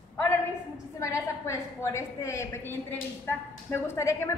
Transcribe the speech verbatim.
Hola Luis, muchísimas gracias pues por esta pequeña entrevista. Me gustaría que me